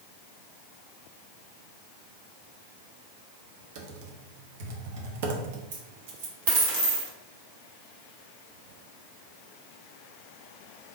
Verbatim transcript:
(no speech)